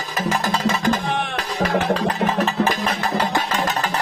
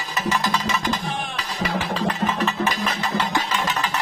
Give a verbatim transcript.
(no speech)